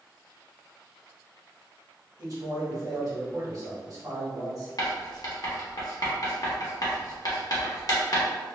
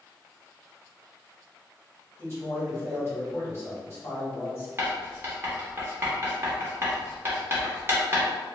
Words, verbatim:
Each morning you fail to report yourself. There's five one sixes.